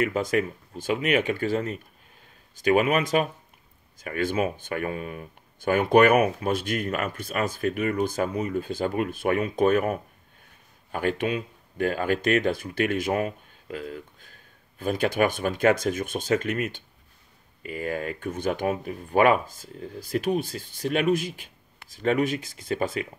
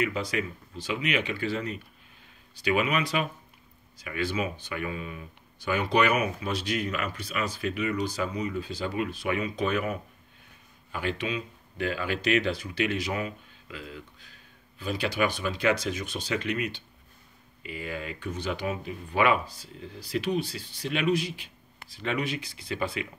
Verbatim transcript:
le Bassem. Vous vous souvenez, il y a quelques années. C'était un un ça. Sérieusement, soyons, soyons cohérents. Moi je dis un plus un ça fait deux, l'eau ça mouille, le feu ça brûle. Soyons cohérents. Arrêtons d'arrêter d'insulter les gens euh, vingt-quatre heures sur vingt-quatre, sept jours sur sept limite. Et euh, que vous attendez. Voilà, c'est tout. C'est de la logique. C'est de la logique ce qui s'est passé là.